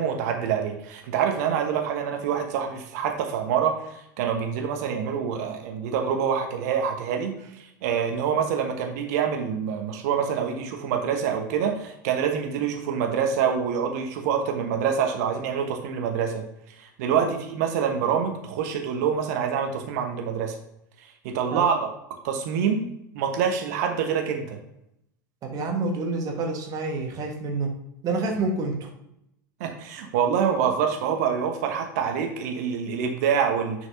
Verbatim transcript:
متعدّل عليه. أنت عارف إن أنا عايز أقول لك حاجة، إن أنا في واحد صاحبي ف حتى في عمارة كانوا بينزلوا مثلًا يعملوا آآ يعني دي تجربة هو حكى لها حكاها لي، آآ إن هو مثلًا لمّا كان بييجي يعمل م مشروع مثلًا أو ييجي يشوفوا مدرسة أو كده، كان لازم ينزلوا يشوفوا المدرسة ويقعدوا يشوفوا أكتر من مدرسة عشان لو عايزين يعملوا تصميم لمدرسة. دلوقتي في مثلًا برامج تخش تقول لهم مثلًا عايز أعمل تصميم عند مدرسة، يطلّع آه. لك تصميم ما طلعش لحد غيرك أنت. طب يا عم وتقول لي الذكاء الاصطناعي خايف منه؟ ده أنا خايف منكم أنتم. والله ما باهزرش، فهو بقى بيوفّر حتى عليك ال ال ال الإبداع وال